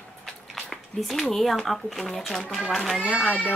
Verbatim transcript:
Di sini yang aku punya contoh warnanya ada